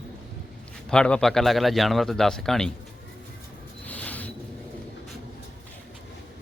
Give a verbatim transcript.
ਫੜ ਪਾਪਾ ਕੱਲਾ ਕੱਲਾ ਜਾਨਵਰ ਤੇ ਦੱਸ ਕਹਾਣੀ।